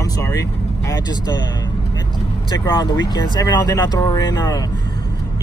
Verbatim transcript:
I'm sorry. I just uh, I take her on the weekends. Every now and then I throw her in uh,